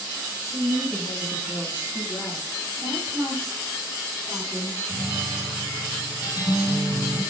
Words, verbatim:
Another way to build true love. That helps often.